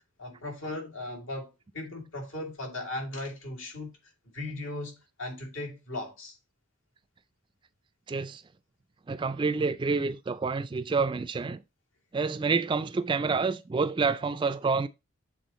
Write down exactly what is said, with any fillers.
uh, prefer uh, but people prefer for the Android to shoot videos and to take vlogs. Yes, I completely agree with the points which you have mentioned. Yes, when it comes to cameras, both platforms are strong